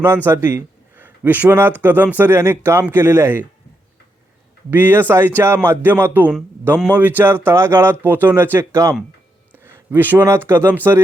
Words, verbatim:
मुलांसाठी विश्वनाथ कदम सर यांनी काम केलेले आहे. बी एस आयच्या माध्यमातून धम्मविचार तळागाळात पोहोचवण्याचे काम विश्वनाथ कदम सर